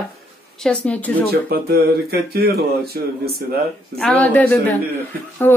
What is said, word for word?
Сейчас мне тяжело. Ну что, под рекотировала, что весы, да? Сделала, а, да, да, да.